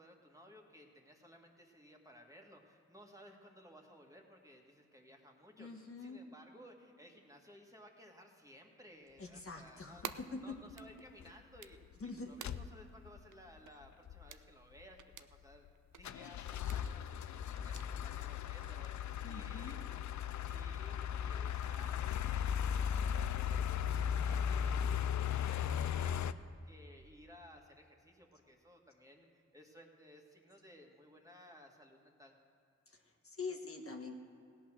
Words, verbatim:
Bueno, tu novio que tenías solamente ese día para verlo, no sabes cuándo lo vas a volver porque dices que viaja mucho. Uh-huh. Sin embargo, el gimnasio ahí se va a quedar siempre. Exacto. O sea, no, no, no se va a ir caminando y tu novio no sabes cuándo va a ser la, la próxima vez que lo veas, que puede pasar días. Porque eso también es, es signo de muy buena salud mental. Sí, sí, también